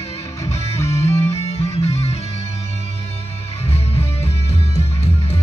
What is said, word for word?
(no speech)